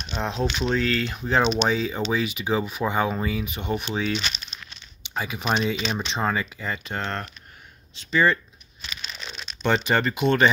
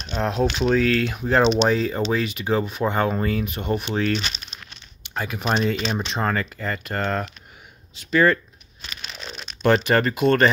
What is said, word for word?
Uh, hopefully, we got a, way, a ways to go before Halloween, so hopefully I can find the animatronic at uh, Spirit. But uh, it'd be cool to